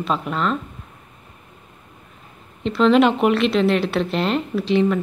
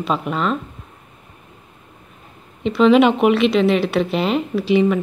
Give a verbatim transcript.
பார்க்கலாம். இப்போ வந்து நான் கோல்கேட் வந்து எடுத்துர்க்கேன். இது க்ளீன் பண்ற